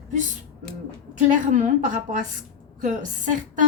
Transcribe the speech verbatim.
plus euh, clairement par rapport à ce que certains